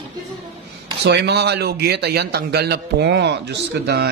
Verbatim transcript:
So, yung mga kalugit, ayan, tanggal na po. Diyos ko, dahil.